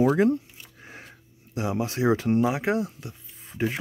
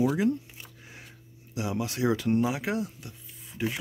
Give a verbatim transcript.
Morgan, uh, Masahiro Tanaka, the digital